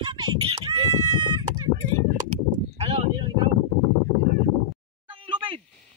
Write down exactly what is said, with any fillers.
Ano, dito ikaw? Ang lubid.